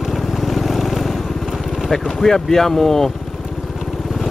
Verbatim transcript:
Ecco, qui abbiamo